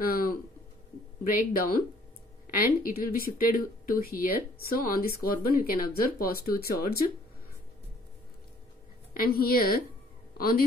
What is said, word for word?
uh, break down and it will be shifted to here. So on this carbon you can observe positive charge, and here on this